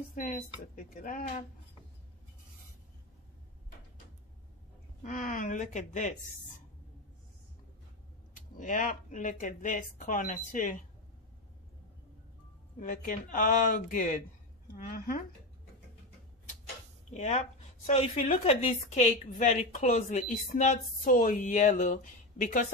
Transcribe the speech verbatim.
business to pick it up. Mmm, look at this. Yep, look at this corner too. Looking all good. Mm-hmm. Yep. So if you look at this cake very closely, it's not so yellow because